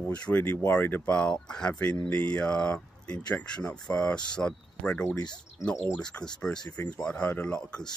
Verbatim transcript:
was really worried about having the uh, injection at first. I'd read all these, not all these conspiracy things, but I'd heard a lot of conspiracy